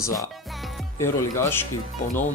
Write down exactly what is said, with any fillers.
za evroligaški ponovno